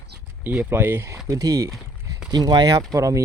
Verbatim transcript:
ที่ปล่อยพื้นที่ทิ้งไว้ครับเพราะเรามี